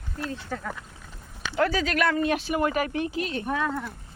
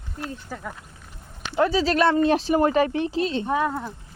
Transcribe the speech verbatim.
তিরিশ টাকা। ওই যে যেগুলো আমি নিয়ে আসছিলাম ওই টাইপেই কি? হ্যাঁ হ্যাঁ।